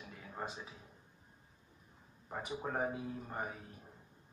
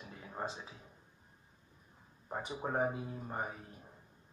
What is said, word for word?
in the university, particularly my